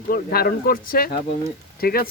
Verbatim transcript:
ধারণ করছে, ঠিক আছে।